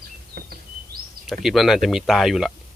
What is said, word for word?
แต่คิดว่าน่าจะมีตายอยู่ละ